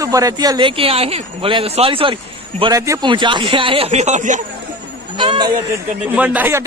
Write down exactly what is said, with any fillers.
तो बरातिया लेके आए हैं, बोले सॉरी सॉरी बरातिया पहुंचा के आए अभी हो जाए मंडाई अटेंड करने के लिए।